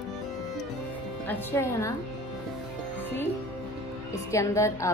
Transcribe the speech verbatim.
अच्छे है ना। सी इसके अंदर आप